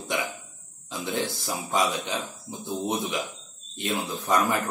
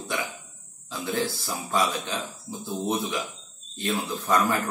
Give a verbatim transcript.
ಉತ್ತರ ಅಂದರೆ ಸಂಪಾದಕ ಮತ್ತು ಓದುಗ ಏನೊಂದು ಫಾರ್ಮ್ಯಾಟ್